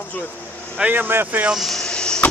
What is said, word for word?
with A M F M